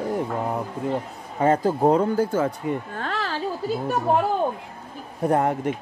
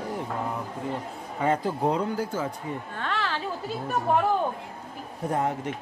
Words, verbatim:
বাপরে, আর এত গরম দেখতো আজকে। হ্যাঁ আজ অতিরিক্ত গরম। রাগ দেখ